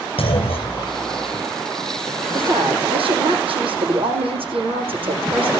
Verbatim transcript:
Okay, I should not choose for the audience viewers to take place